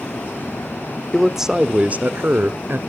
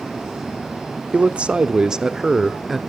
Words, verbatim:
He looked sideways at her, at